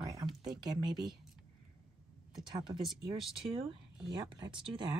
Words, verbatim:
All right, I'm thinking maybe the top of his ears too. Yep, let's do that.